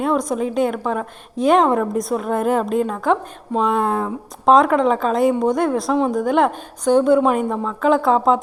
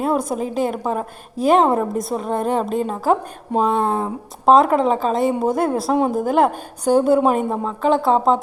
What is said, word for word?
அவர் சொல்லிக்கிட்டே இருப்பார். ஏன் அவர் அப்படி சொல்கிறாரு அப்படின்னாக்கா, பார்க்கடலை களையும் போது விஷம் வந்ததில் சிவபெருமான் இந்த மக்களை காப்பாற்ற